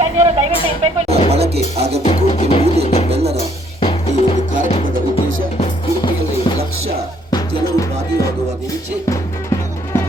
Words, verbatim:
ಮನಕ್ಕೆ ಆಗಬೇಕು ಎಂಬುದೇ ನಮ್ಮೆಲ್ಲರ ಈ ಒಂದು ಕಾರ್ಯಕ್ರಮದ ಉದ್ದೇಶ. ಉಡುಪಿಯಲ್ಲಿ ಲಕ್ಷ ಜನರು ಭಾಗಿಯಾಗುವ ನಿರೀಕ್ಷೆ.